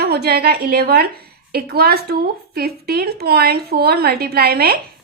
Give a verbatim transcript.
हो जाएगा eleven equals to fifteen point four multiply में